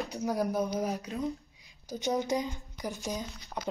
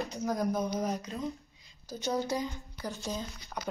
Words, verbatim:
इतना गंदा होगा बैकग्राउंड। तो चलते हैं, करते हैं अपने